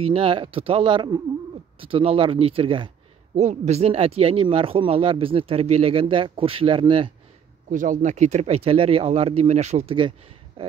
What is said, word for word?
Yine tutarlar, tutunarlar nitirge. Ул безнең әтияни мәрхүм алар безне тәрбияләгәндә күршеләрне күз алдына китереп әйтәләр, алар ди менә шул теге